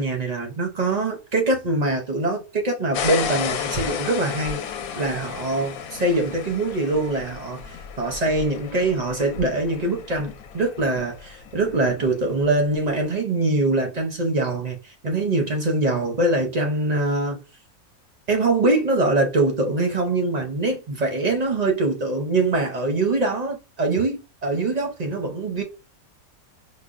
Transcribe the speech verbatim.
Nhà này là nó có cái cách mà tụi nó cái cách mà bên tòa nhà này xây dựng rất là hay, là họ xây dựng theo cái hướng gì luôn, là họ họ xây những cái họ sẽ để những cái bức tranh rất là rất là trừu tượng lên, nhưng mà em thấy nhiều là tranh sơn dầu nè, em thấy nhiều tranh sơn dầu với lại tranh uh, em không biết nó gọi là trừu tượng hay không, nhưng mà nét vẽ nó hơi trừu tượng, nhưng mà ở dưới đó ở dưới ở dưới góc thì nó vẫn ghi